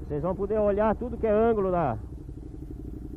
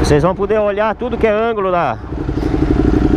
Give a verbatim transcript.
Vocês vão poder olhar tudo que é ângulo da,